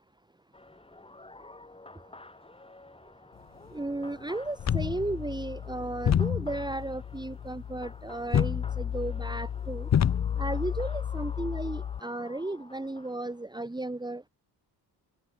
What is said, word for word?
Mm, I'm the same way, uh, though there are a few comfort uh, reads I go back to. Uh, usually something I uh, read when I was uh, younger.